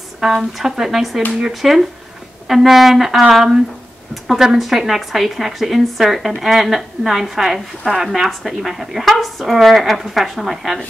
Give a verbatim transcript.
um, tuck that nicely under your chin. And then um, I'll demonstrate next how you can actually insert an N ninety-five uh, mask that you might have at your house or a professional might have it.